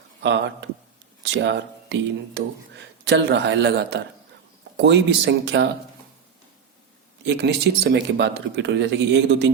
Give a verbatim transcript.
आठ, चार, तीन, दो चल रहा है लगातार। कोई भी संख्या एक निश्चित समय के बाद रिपीट हो रही है, जैसे कि एक दो तीन